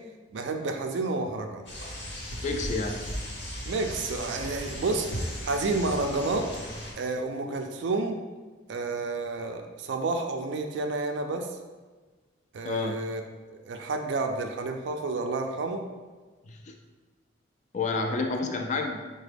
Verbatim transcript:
بحب حزين ومهرجان. ميكس يعني. ميكس يعني بص، حزين مهرجانات، آه، ام كلثوم، آه، صباح اغنية يانا يانا بس، اه. آه، الحاج عبد الحليم حافظ الله يرحمه. هو انا حليم حافظ كان حاج؟